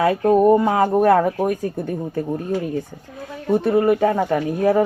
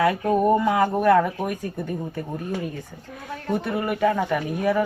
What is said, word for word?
I তো ও মা গো আর কইছি কুদি হুতে ঘুরি হয়ে গেছে হুতুর লই টানা টানি হিয়ার